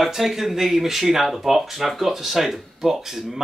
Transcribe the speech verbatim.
I've taken the machine out of the box, and I've got to say the box is